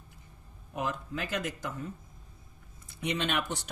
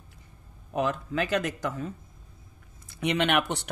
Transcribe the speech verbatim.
और मैं क्या देखता हूँ, ये मैंने आपको